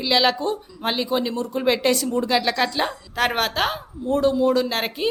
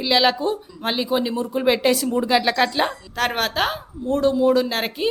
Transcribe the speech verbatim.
పిల్లలకు మళ్ళీ కొన్ని మురుకులు పెట్టేసి మూడు గంటలకు అట్లా తర్వాత మూడు మూడున్నరకి